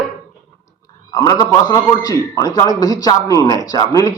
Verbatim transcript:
আমরা তো পড়াশোনা করছি, অনেকে অনেক বেশি চাপ নিই নেয়, চাপ নিলে